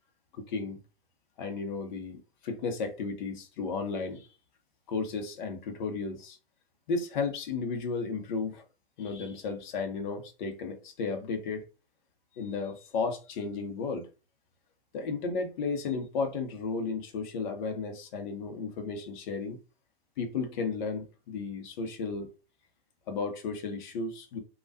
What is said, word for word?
cooking, and you know the fitness activities through online courses and tutorials. This helps individual improve you know themselves and you know stay connect, stay updated in the fast changing world. The internet plays an important role in social awareness and you know information sharing. People can learn the social about social issues,